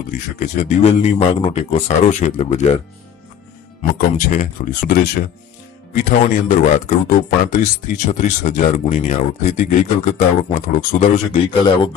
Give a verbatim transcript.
સુધરી શકે છે। દિવેલની માગનો ટેકો સારો છે એટલે બજાર મક્કમ છે, થોડી સુધરે છે। પીઠાઓની અંદર વાત કરું તો પાંત્રીસ થી છત્રીસ હજાર ગુણીની આવક થઈ હતી। ગઈકાલ કરતા આવકમાં થોડોક સુધારો છે। ગઈકાલે આવક